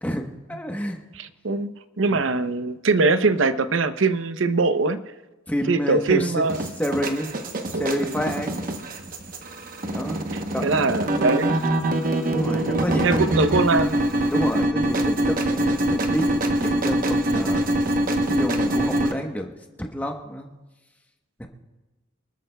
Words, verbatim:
Nhưng mà phim đấy là phim dài tập hay là phim phim bộ ấy? Phim phim, kiểu phim uh... series series phá đó. Thế là đấy. Đúng rồi, nó có gì theo cụm từ Conan. Đúng rồi, có gì tích cực lý nhân vật nhưng mà cũng không có đoán được Trích Lót nữa.